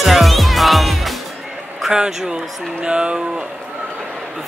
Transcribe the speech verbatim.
So, um, Crown Jewels, no